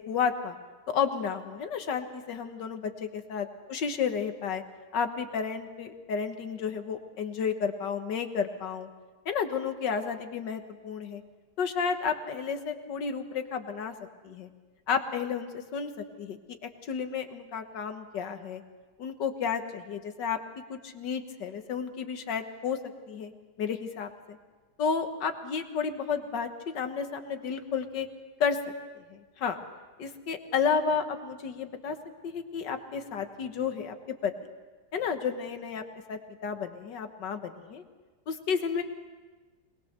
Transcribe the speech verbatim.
हुआ था, तो अब ना हो, है ना? शांति से हम दोनों बच्चे के साथ खुशी से रह पाएँ, आप भी पैरेंटि पैरेंटिंग जो है वो एन्जॉय कर पाओ, मैं कर पाऊँ, है ना? दोनों की आज़ादी भी महत्वपूर्ण है। तो शायद आप पहले से थोड़ी रूपरेखा बना सकती हैं। आप पहले उनसे सुन सकती हैं कि एक्चुअली में उनका काम क्या है, उनको क्या चाहिए? जैसे आपकी कुछ नीड्स है, वैसे उनकी भी शायद हो सकती है, मेरे हिसाब से। तो आप ये थोड़ी बहुत बातचीत आमने-सामने दिल खोल के कर सकते हैं। हाँ, इसके अलावा आप मुझे ये बता सकती हैं कि आपके साथी जो है, आपके पति, है ना? जो नए-नए आपके साथ पिता बने हैं, आप माँ बनी हैं, उसकी ज़िम्मे